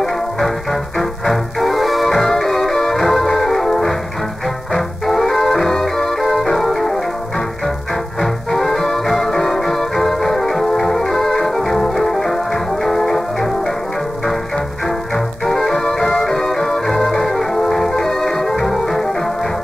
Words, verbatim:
(no speech)